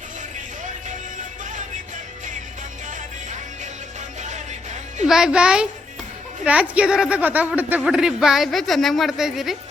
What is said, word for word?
ಬಾಯ್ ಬಾಯ್. ರಾಜಕೀಯದವ್ರ ಹತ್ರ ಗೊತ್ತಾಗ್ಬಿಡುತ್ತೆ ಬಿಡ್ರಿ. ಬಾಯ್ ಬಾಯ್. ಚೆನ್ನಾಗಿ ಮಾಡ್ತಾ ಇದ್ದೀರಿ.